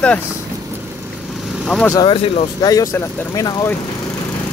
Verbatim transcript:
Vamos a ver si los gallos se las terminan hoy.